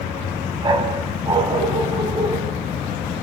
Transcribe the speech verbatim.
(no speech)